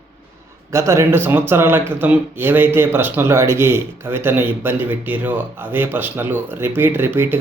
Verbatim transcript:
గత రెండు సంవత్సరాల క్రితం ఏవైతే ప్రశ్నలు అడిగి కవితను ఇబ్బంది పెట్టిరో అవే ప్రశ్నలు రిపీట్ రిపీట్